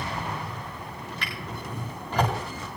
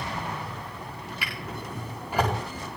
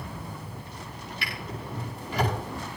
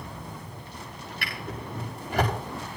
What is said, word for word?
(no speech)